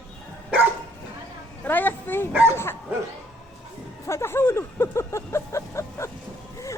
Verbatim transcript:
رايح فين؟ فتحوا له